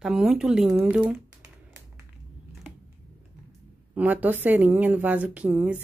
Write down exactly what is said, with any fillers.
Tá muito lindo. Uma torceirinha no vaso quinze.